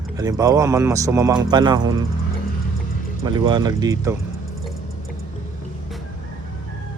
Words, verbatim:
Halimbawa man mas sumama ang panahon, maliwanag dito.